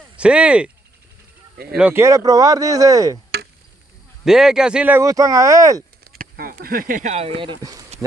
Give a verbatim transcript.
Sí. Lo quiere probar, dice. Dice que así le gustan a él. A ver.